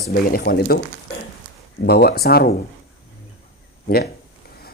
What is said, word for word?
sebagian ikhwan itu bawa sarung, ya.